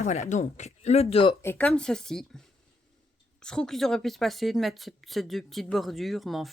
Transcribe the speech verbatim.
Voilà, donc le dos est comme ceci. Je trouve qu'ils auraient pu se passer de mettre ces, ces deux petites bordures, mais enfin.